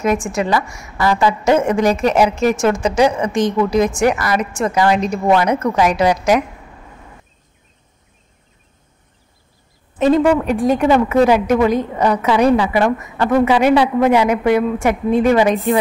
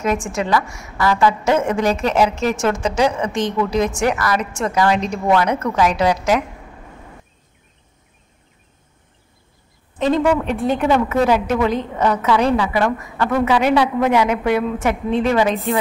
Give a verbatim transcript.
വെച്ചിട്ടുള്ള തട്ട് ഇതിലേക്ക് ഇറക്കി വെച്ച് കൊടുത്തിട്ട് തീ കൂട്ടി വെച്ച് അടച്ചു വെക്കാൻ വേണ്ടിയിട്ട് പോവാണ്. കുക്കായിട്ട് വരട്ടെ. ഇനിയിപ്പം ഇഡ്ഡലിക്ക് നമുക്ക് ഒരു അടിപൊളി കറി ഉണ്ടാക്കണം. അപ്പം കറി ഉണ്ടാക്കുമ്പോൾ ഞാനെപ്പോഴും ചട്നിയിൽ വെറൈറ്റി